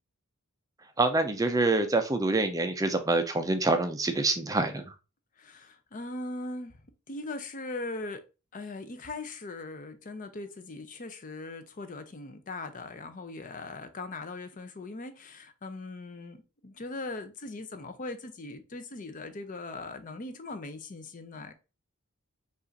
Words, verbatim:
啊，那你就是在复读这一年，你是怎么重新调整你自己的心态的呢？嗯，第一个是，哎呀，一开始真的对自己确实挫折挺大的，然后也刚拿到这分数，因为，嗯，觉得自己怎么会自己对自己的这个能力这么没信心呢？